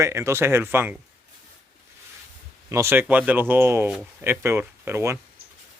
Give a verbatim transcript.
entonces el fango. No sé cuál de los dos es peor, pero bueno.